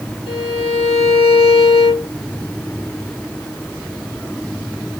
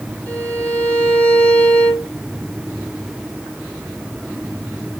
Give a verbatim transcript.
(no speech)